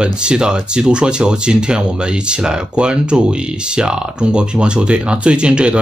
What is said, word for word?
本期的极度说球，今天我们一起来关注一下中国乒乓球队。那最近这段